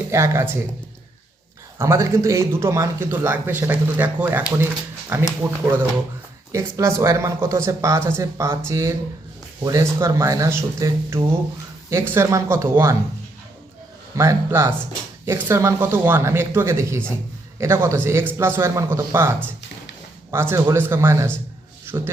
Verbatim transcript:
এক আছে। আমাদের কিন্তু এই দুটো মান কিন্তু লাগবে, সেটা কিন্তু দেখো এখনই আমি পুট করে দেবো। এক্স প্লাস ওয়াইয়ের মান কত আছে? পাঁচ আছে, পাঁচের হোল স্কোয়ার মাইনাস সূত্রের টু, এক্স এর মান কত? ওয়ান মাইন প্লাস এক্স এর মান কত? ওয়ান, আমি একটু আগে দেখিয়েছি। এটা কত আছে? এক্স প্লাস ওয়াইয়ের মান কত? পাঁচ, পাঁচের হোল স্কোয়ার মাইনাস সূত্রে